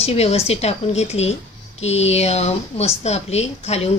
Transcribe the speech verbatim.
अशी व्यवस्थित टाकून घेतली की मस्त आपली खाली